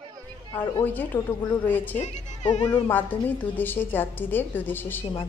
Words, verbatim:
আর ওই যে টোটোগুলো রয়েছে ওগুলোর মাধ্যমেই দুদেশের যাত্রীদের দুদেশের সীমান্ত